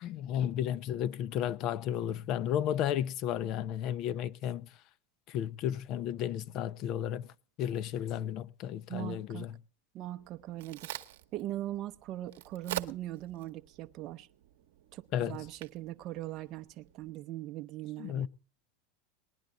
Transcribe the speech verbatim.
Hem bir hemse de kültürel tatil olur falan. Roma'da her ikisi var yani. Hem yemek hem kültür hem de deniz tatili olarak birleşebilen bir nokta. İtalya güzel. Muhakkak. Muhakkak öyledir. Ve inanılmaz koru- korunuyor değil mi oradaki yapılar? Çok güzel bir Evet. şekilde koruyorlar gerçekten. Bizim gibi değiller. Evet.